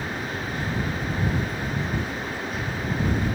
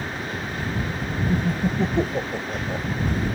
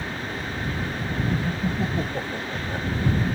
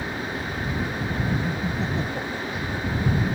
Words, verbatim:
(no speech)